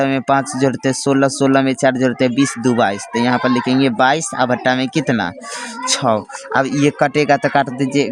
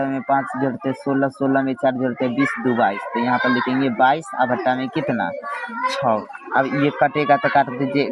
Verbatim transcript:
में पाँच जोड़ते सोलह, सोलह में चार जोड़ते बीस, दो बाईस। तो यहाँ पर लिखेंगे बाईस, अब भट्टा में कितना छः। अब ये कटेगा तो काट दीजिए।